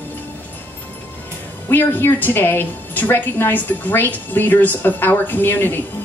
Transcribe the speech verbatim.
We are here today to recognize the great leaders of our community.